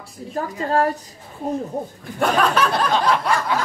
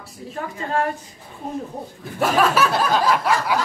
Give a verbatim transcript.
Dak eruit, groene hop.